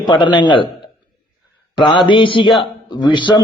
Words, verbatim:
പഠനങ്ങൾ പ്രാദേശിക വിഷം